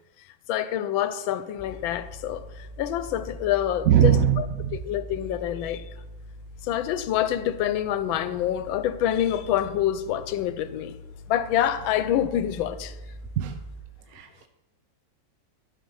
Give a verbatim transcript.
So I can watch something like that. So there's not such uh, just one particular thing that I like. So I just watch it depending on my mood or depending upon who's watching it with me. But yeah, I do binge watch.